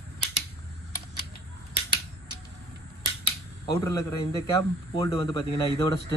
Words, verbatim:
அவுட்டரில் இருக்கிற இந்த கேப் போல்டு வந்து பார்த்தீங்கன்னா இதோட